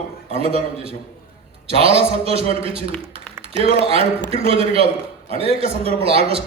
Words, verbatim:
అన్నదానం చేశాం. చాలా సంతోషం అనిపించింది. కేవలం ఆయన పుట్టినరోజుని కాదు, అనేక సందర్భాలు ఆగస్టు